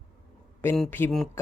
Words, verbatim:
เป็นพิมพ์